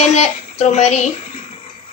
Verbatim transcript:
En Tromery